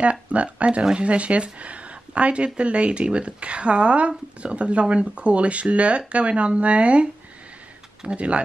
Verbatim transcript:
Yeah, that, I don't know what she says she is. I did the lady with the car, sort of a Lauren Bacall-ish look going on there. I do like